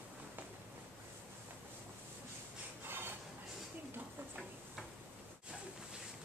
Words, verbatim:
(no speech)